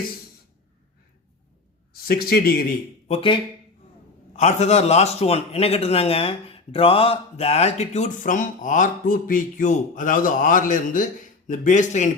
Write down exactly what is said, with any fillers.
sixty degree. Okay, அடுத்ததா last one என்ன கேட்டிருந்தாங்க, draw the altitude from R to P Q, அதாவது R ல இருந்து இந்த பேஸ் லைன்